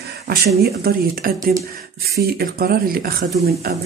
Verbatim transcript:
عشان يقدر يتقدم في القرار اللي أخده من قبل